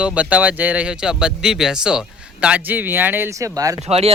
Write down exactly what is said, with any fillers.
તો બતાવવા જઈ રહ્યો છું. આ બધી ભેંસો તાજી વિયાણેલ છે. બાર અઠવાડિયા